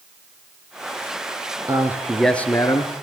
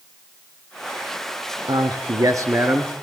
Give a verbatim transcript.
Uh, Yes, madam.